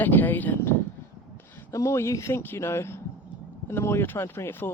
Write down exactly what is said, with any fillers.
decade, and the more you think you know, and the more you're trying to bring it forward.